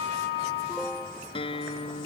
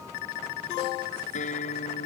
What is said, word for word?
(no speech)